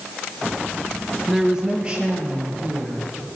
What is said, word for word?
There is no shame here.